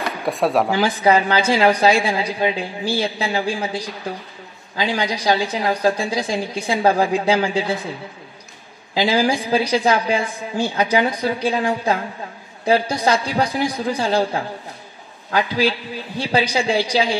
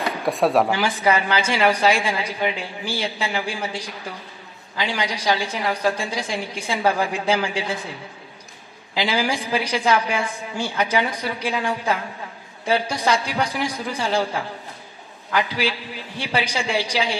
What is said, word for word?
कसा झाला? नमस्कार, माझे नाव साई धनाजी फर्डे. मी इयत्ता नववी मध्ये शिकतो आणि माझ्या शाळेचे नाव स्वातंत्र्य सैनिक किसन बाबा विद्या मंदिर असेल. एन एम एम एस परीक्षेचा अभ्यास मी अचानक सुरू केला नव्हता, तर तो सातवी पासूनच सुरू झाला होता. आठवीत ही परीक्षा द्यायची आहे